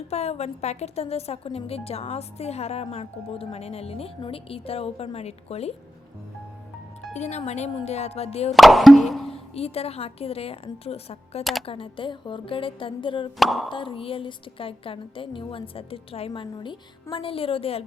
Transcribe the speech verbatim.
ಸ್ವಲ್ಪ ಒಂದು ಪ್ಯಾಕೆಟ್ ತಂದರೆ ಸಾಕು, ನಿಮಗೆ ಜಾಸ್ತಿ ಹಾರ ಮಾಡ್ಕೋಬೋದು ಮನೆಯಲ್ಲಿನೇ. ನೋಡಿ ಈ ಥರ ಓಪನ್ ಮಾಡಿ ಇಟ್ಕೊಳ್ಳಿ. ಇದನ್ನು ಮನೆ ಮುಂದೆ ಅಥವಾ ದೇವ್ರ ಮನೆಗೆ ಈ ಥರ ಹಾಕಿದರೆ ಅಂತೂ ಸಖತ್ತಾಗಿ ಕಾಣುತ್ತೆ. ಹೊರಗಡೆ ತಂದಿರೋಕ್ಕಿಂತ ರಿಯಲಿಸ್ಟಿಕ್ ಆಗಿ ಕಾಣುತ್ತೆ. ನೀವು ಒಂದು ಸರ್ತಿ ಟ್ರೈ ಮಾಡಿ ನೋಡಿ, ಮನೇಲಿರೋದೇ ಅಲ್ವಾ.